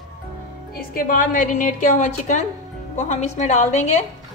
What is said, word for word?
इसके बाद मैरिनेट किया हुआ चिकन को हम इसमें डाल देंगे